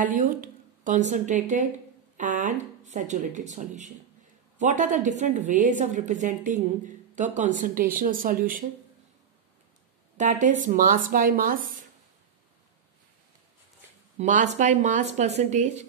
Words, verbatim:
dilute, concentrated and saturated solution. What are the different ways of representing the concentration of solution? That is mass by mass, mass by mass percentage,